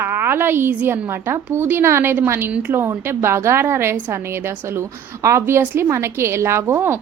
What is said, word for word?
చాలా ఈజీ అనమాట. పుదీనా అనేది మన ఇంట్లో ఉంటే బగారా రైస్ అనేది అసలు ఆబ్వియస్లీ మనకి ఎలాగో